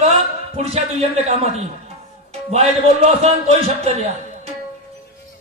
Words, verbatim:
पुढच्या दुय्यमले कामात येईल. वाईट बोललो असन तोही शब्द द्या.